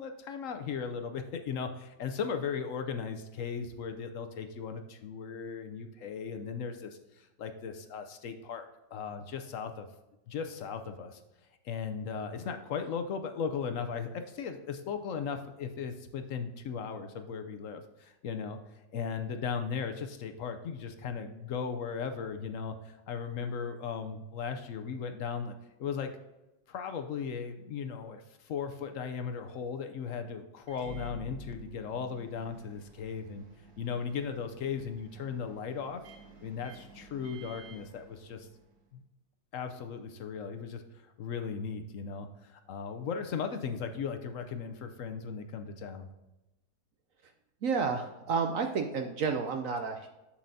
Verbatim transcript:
let time out here a little bit, you know. And some are very organized caves where they, they'll take you on a tour and you pay. And then there's this like this uh, state park uh, just south of just south of us, and uh, it's not quite local, but local enough. I, I say it's local enough if it's within two hours of where we live, you know. And down there, it's just state park. You can just kind of go wherever, you know. I remember um, last year we went down. It was like probably a you know a four foot diameter hole that you had to crawl down into to get all the way down to this cave. And you know when you get into those caves and you turn the light off, I mean that's true darkness. That was just absolutely surreal. It was just really neat, you know. Uh, what are some other things like you like to recommend for friends when they come to town? Yeah, um, I think in general, I'm not a